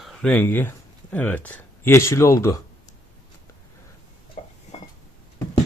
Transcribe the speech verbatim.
rengi evet yeşil oldu.